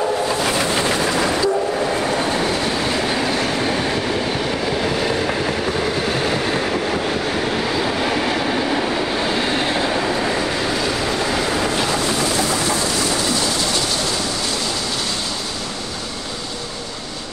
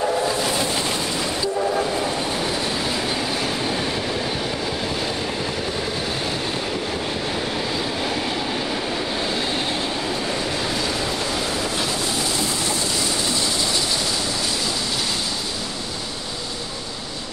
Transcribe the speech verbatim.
(no speech)